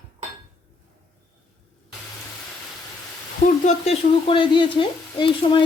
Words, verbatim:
খুঁত ধরতে শুরু করে দিয়েছে। এই সময়